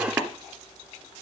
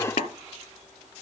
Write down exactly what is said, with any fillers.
(no speech)